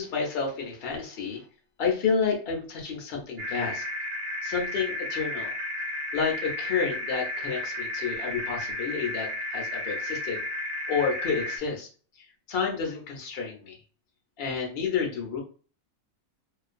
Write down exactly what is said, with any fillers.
myself in a fantasy, I feel like I'm touching something vast, something eternal, like a current that connects me to every possibility that has ever existed or could exist. Time doesn't constrain me, and neither do rules.